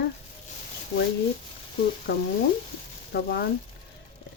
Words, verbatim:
شوية كمون، طبعا